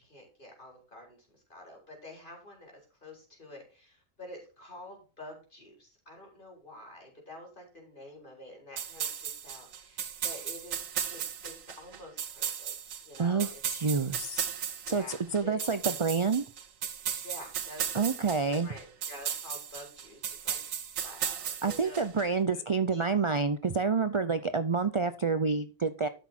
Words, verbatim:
can't get Olive Garden's Moscato, but they have one that is close to it, but it's called Bug Juice. I don't know why, but that was, like, the name of it, and that kinda sticks out. But it is it's it's almost perfect, you know? Bug It's Juice. So it's yeah, so that's, it's like, the brand? Yeah, that's that's the Okay. brand. Yeah, it's called Bug Juice. It's like, wow, I you think the know? brand just came to my mind 'cause I remember, like, a month after we did that